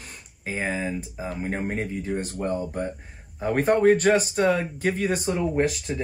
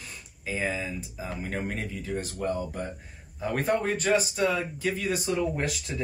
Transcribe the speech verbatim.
and um, we know many of you do as well. But uh, we thought we'd just uh, give you this little wish today.